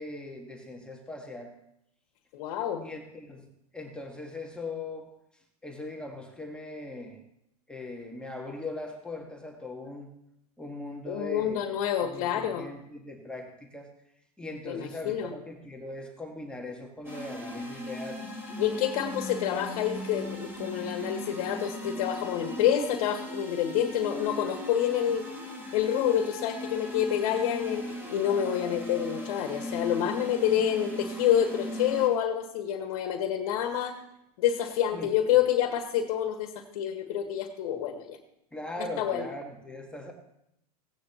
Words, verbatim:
de, de ciencia espacial. Y Wow. entonces, entonces eso, eso digamos que me, eh, me abrió las puertas a todo un, un mundo Un mundo de nuevo, claro. conocimientos, de prácticas. Y Me entonces ahorita lo imagino. que quiero es combinar eso con lo de análisis de datos. ¿Y en qué campo se trabaja ahí que- con el análisis de datos? ¿Se trabaja con una empresa? ¿Trabaja como independiente? No, no conozco bien el, el rubro. Tú sabes que yo me quedé pegada ya en el, y no me voy a meter en otra área. O sea, lo más me meteré en tejido de crochet o algo así. Ya no me voy a meter en nada más desafiante. Yo creo que ya pasé todos los desafíos. Yo creo que ya estuvo bueno ya. Ya está Claro, bueno. claro, tú ya estás.